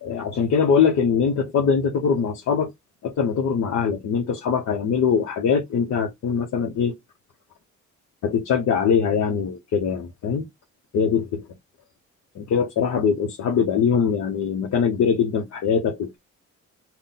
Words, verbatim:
عشان كده بقول لك ان انت تفضل انت تخرج مع اصحابك اكتر ما تخرج مع اهلك، ان انت اصحابك هيعملوا حاجات انت هتكون مثلا ايه، هتتشجع عليها يعني كده يعني، فاهم؟ هي دي الفكره. عشان كده بصراحه بيبقوا الصحاب بيبقى ليهم يعني مكانه كبيره جدا في حياتك.